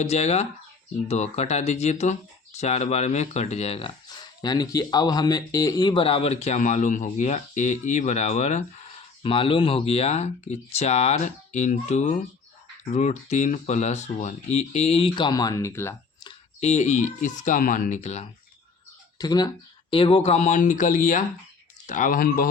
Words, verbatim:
हो जाएगा दो, कटा दीजिए तो चार बार में कट जाएगा। यानी कि अब हमें ए ई बराबर क्या मालूम हो गया, ए ई बराबर मालूम हो गया कि चार इंटू रूट तीन प्लस वन, ये ए ई का मान निकला, ए ई इसका मान निकला, ठीक ना। एगो का मान निकल गया। तो अब हम बहुत